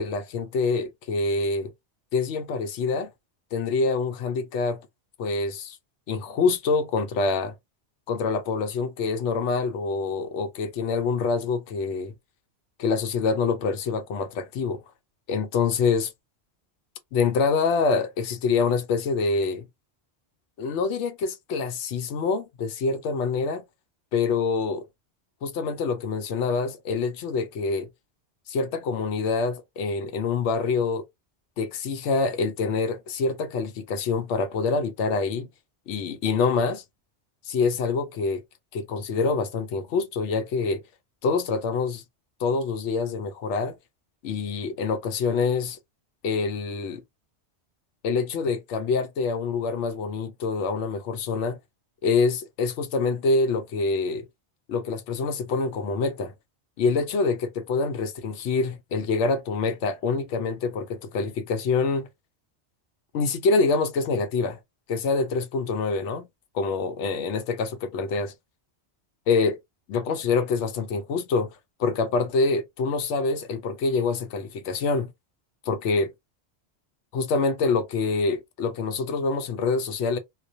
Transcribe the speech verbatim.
la gente que, que es bien parecida tendría un hándicap pues injusto contra, contra la población que es normal o, o que tiene algún rasgo que, que la sociedad no lo perciba como atractivo. Entonces, de entrada existiría una especie de, no diría que es clasismo de cierta manera, pero justamente lo que mencionabas, el hecho de que cierta comunidad en, en un barrio te exija el tener cierta calificación para poder habitar ahí y, y no más, sí es algo que, que considero bastante injusto, ya que todos tratamos todos los días de mejorar y en ocasiones el el hecho de cambiarte a un lugar más bonito, a una mejor zona, es, es justamente lo que, lo que las personas se ponen como meta. Y el hecho de que te puedan restringir el llegar a tu meta únicamente porque tu calificación, ni siquiera digamos que es negativa, que sea de tres punto nueve, ¿no? Como eh, en este caso que planteas, eh, yo considero que es bastante injusto, porque aparte tú no sabes el por qué llegó a esa calificación, porque justamente lo que, lo que nosotros vemos en redes sociales.